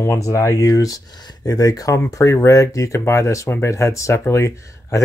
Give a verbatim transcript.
The ones that I use, they come pre-rigged. You can buy the swim bait head separately.